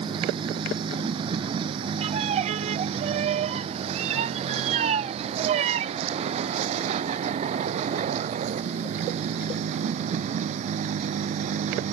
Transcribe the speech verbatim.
(no speech)